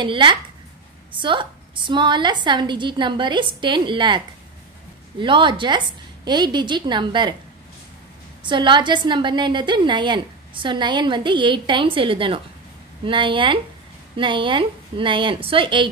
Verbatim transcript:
ten lakh. So smallest seven digit number is ten lakh. Largest eight digit number. So largest number என்னது nine. So nine வந்து eight times எழுதணும். nine, nine, nine. So eight.